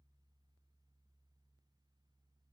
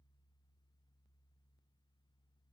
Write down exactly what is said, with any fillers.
(no speech)